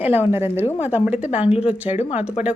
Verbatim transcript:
ఎలా ఉన్నారు అందరూ? మా తమ్ముడైతే బెంగళూరు వచ్చాడు. మాతో పాటు